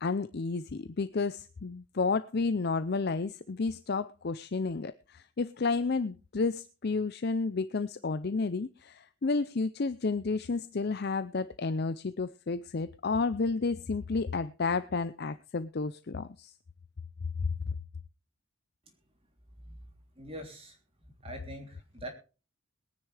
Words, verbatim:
uneasy because what we normalize, we stop questioning it. If climate distribution becomes ordinary, will future generations still have that energy to fix it, or will they simply adapt and accept those laws? Yes, I think that